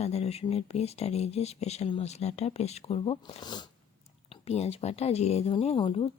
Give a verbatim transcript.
আদা রসুনের পেস্ট আর এই যে স্পেশাল মশলাটা পেস্ট করব, পেঁয়াজ বাটা, জিরে ধনে, হলুদ,